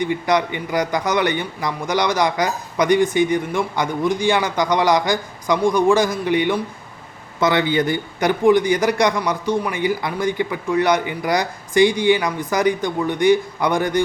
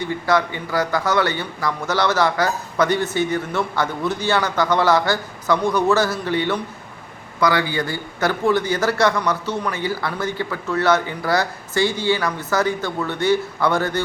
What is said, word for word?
விட்டார் என்ற தகவலையும் நாம் முதலாவதாக பதிவு செய்திருந்தோம். அது உறுதியான தகவலாக சமூக ஊடகங்களிலும் பரவியது. தற்பொழுது எதற்காக மருத்துவமனையில் அனுமதிக்கப்பட்டுள்ளார் என்ற செய்தியை நாம் விசாரித்த பொழுது அவரது